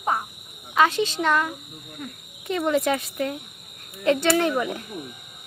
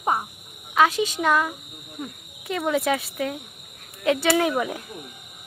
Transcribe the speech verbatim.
আসিস না, কে বলেছে আসতে? এর জন্যই বলে।